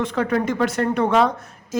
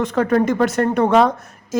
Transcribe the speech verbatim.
उसका twenty percent होगा